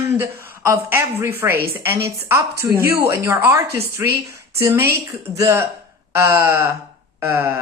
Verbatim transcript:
end of every phrase, and it's up to yeah. you and your artistry to make the uh uh